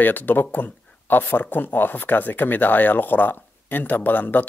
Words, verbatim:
iyo toddoba kun afar kun oo afafkaasi ka mid ah ayaa la qoraa inta badan dad